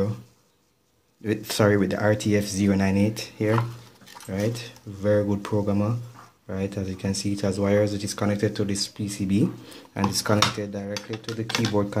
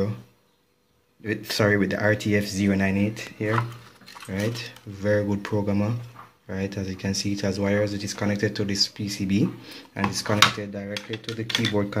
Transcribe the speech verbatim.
with sorry with the R T F zero nine eight here, right? Very good programmer, right? As you can see, it has wires. It is connected to this P C B and it's connected directly to the keyboard